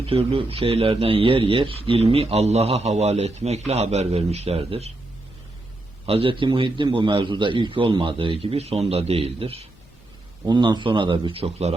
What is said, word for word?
türlü şeylerden yer yer ilmi Allah'a havale etmekle haber vermişlerdir. Hz. Muhyiddin bu mevzuda ilk olmadığı gibi son da değildir. Ondan sonra da birçokları